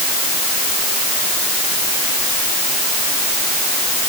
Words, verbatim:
(no speech)